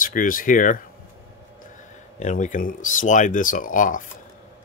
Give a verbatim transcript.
screws here, and we can slide this off.